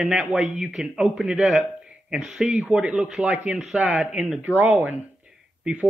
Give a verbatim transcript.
and that way you can open it up and see what it looks like inside in the drawing before